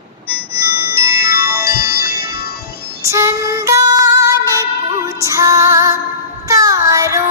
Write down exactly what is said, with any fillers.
चंदा ने पूछा